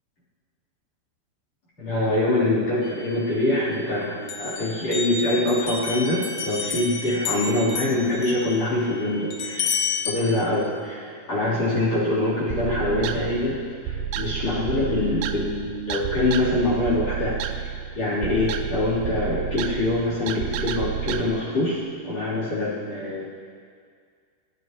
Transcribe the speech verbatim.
أنا يوم التالتة أيام الذبيح بتاعت أي أي عيد أضحى والكلام ده، لو في ذبيح عندنا ولا حاجة مبحبش آكل لحمة في اليوم ده، بجزع أوي. على عكس مثلا أنت بتقول ممكن تلاقي الحلويات دهيت مش معمولة بال... بال... لو كان مثلا معمولة لوحدها. يعني إيه؟ لو أنت جيت في يوم مثلا جبت كبدة كبدة مخصوص ومعاها مثلا